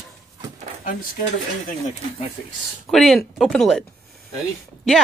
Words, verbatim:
I'm scared of anything that comes in my face. Quiddy, open the lid. Ready? Yeah.